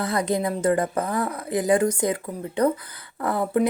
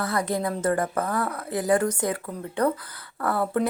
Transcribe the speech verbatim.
ಹಾಗೆ ನಮ್ಮ ದೊಡ್ಡಪ್ಪ ಎಲ್ಲರೂ ಸೇರ್ಕೊಂಡ್ಬಿಟ್ಟು ಪುಣ್ಯ